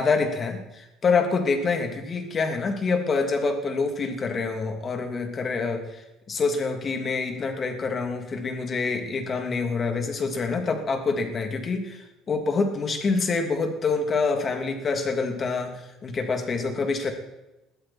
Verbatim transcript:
आधारित है, पर आपको देखना ही है, क्योंकि क्या है ना कि आप जब आप लो फील कर रहे हो और कर रहे सोच रहे हो कि मैं इतना ट्राई कर रहा हूँ फिर भी मुझे ये काम नहीं हो रहा, वैसे सोच रहे हो ना, तब आपको देखना है, क्योंकि वो बहुत मुश्किल से, बहुत उनका फैमिली का स्ट्रगल था, उनके पास पैसों का भी struggle